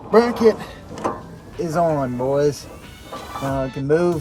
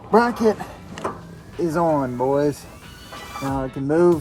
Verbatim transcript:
Bracket is on, boys. Now it can move